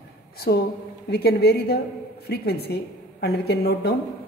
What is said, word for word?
So we can vary the frequency and we can note down